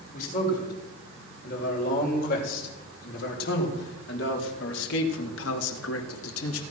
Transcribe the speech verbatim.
We spoke of it, and of our long quest, and of our tunnel, and of our escape from the Palace of Corrective Detention.